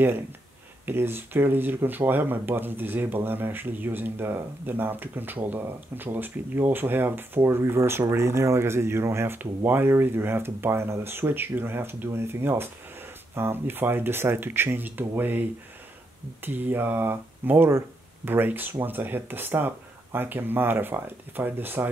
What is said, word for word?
It is fairly easy to control. I have my buttons disabled and I'm actually using the, the knob to control the control the speed. You also have the forward reverse already in there. Like I said, you don't have to wire it, you don't have to buy another switch, you don't have to do anything else. Um, if I decide to change the way the uh, motor brakes once I hit the stop, I can modify it. If I decide